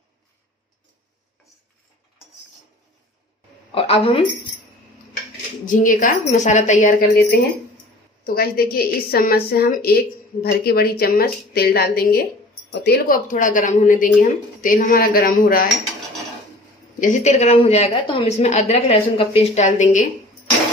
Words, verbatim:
और अब हम झींगे का मसाला तैयार कर लेते हैं। तो गाइस देखिए, इस चम्मच से हम एक भर की बड़ी चम्मच तेल डाल देंगे और तेल को अब थोड़ा गर्म होने देंगे हम। तेल हमारा गर्म हो रहा है। जैसे तेल गर्म हो जाएगा तो हम इसमें अदरक लहसुन का पेस्ट डाल देंगे।